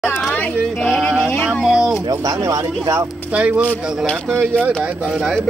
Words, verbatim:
Nam mô. Ông thẳng đi mà đi chứ sao? Tây phương Cực Lạc thế giới đại từ đại